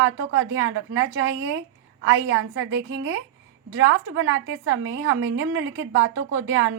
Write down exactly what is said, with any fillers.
बातों का ध्यान रखना चाहिए। आइए आंसर देखेंगे। ड्राफ्ट बनाते समय हमें निम्नलिखित बातों को ध्यान